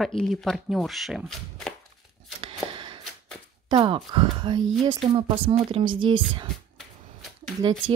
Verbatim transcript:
или партнерши. Так, если мы посмотрим здесь для тех,